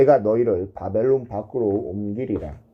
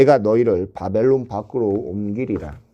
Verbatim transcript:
내가 너희를 바벨론 밖으로 옮기리라.